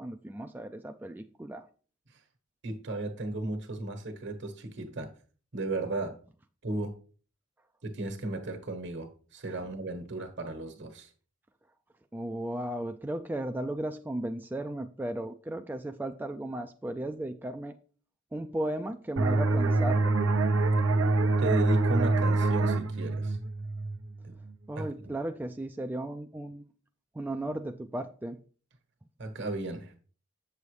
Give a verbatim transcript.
cuando fuimos a ver esa película. Y todavía tengo muchos más secretos, chiquita. De verdad, tú te tienes que meter conmigo. Será una aventura para los dos. Wow, creo que de verdad logras convencerme, pero creo que hace falta algo más. ¿Podrías dedicarme un poema que me haga pensar? Te dedico una canción si quieres. Oh, claro que sí, sería un, un, un honor de tu parte. Acá viene.